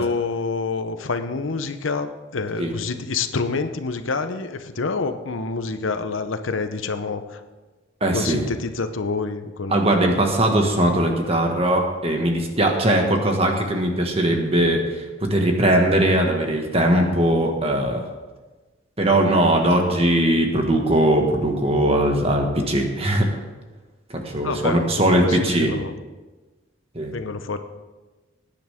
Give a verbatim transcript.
O fai musica, eh, Sì. usi strumenti musicali effettivamente o musica la, la crei, diciamo, Eh con sì. sintetizzatori, Ah, con guarda, in macchine? passato ho suonato la chitarra e mi dispiace, cioè è qualcosa anche che mi piacerebbe poter riprendere ad avere il tempo, eh, però no, ad oggi produco, produco al, al P C. Faccio, Ah, suono, beh, suono il sì, sì, P C. vengono, Sì. vengono fuori.